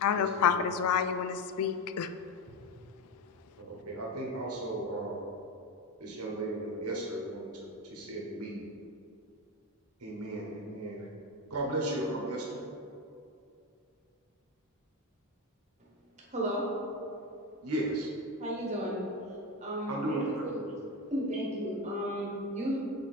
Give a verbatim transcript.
I don't know if Prophetess Raya want to speak. Okay, I think also um, this young lady on yesterday wanted to, she said me. Amen, amen. God bless you, um, Esther. Hello? Yes. How you doing? Um, I'm doing thank you for, thank you. Um, you